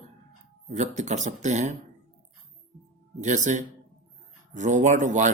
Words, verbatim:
व्यक्त कर सकते हैं। जैसे रॉबर्ट वाय